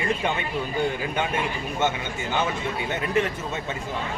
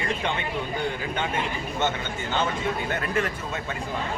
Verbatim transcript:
எழுத்து அமைப்பு வந்து ரெண்டு ஆண்டுகளுக்கு முன்பாக நடத்திய நாவல் போட்டியில் ரெண்டு லட்சம் ரூபாய் பரிசு வாங்க